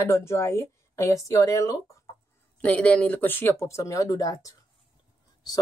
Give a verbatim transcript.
I don't dry it. And you see how they look? Then, then it look a shape up, so I do that.